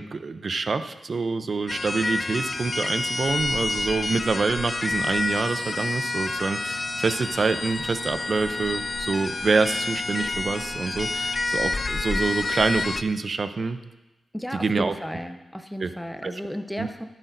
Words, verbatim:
g geschafft, so so Stabilitätspunkte einzubauen? Also, so mittlerweile nach diesem einen Jahr, das vergangen ist, sozusagen feste Zeiten, feste Abläufe, so wer ist zuständig für was und so. So auch so so so kleine Routinen zu schaffen, die Ja, auf geben ja jeden auch Fall, auf jeden okay, Fall. sehr Also, schön. in der Mhm. Fo